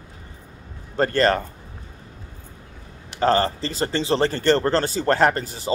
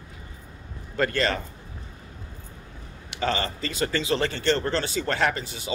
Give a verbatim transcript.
But yeah, uh, things are things are looking good. We're gonna see what happens. This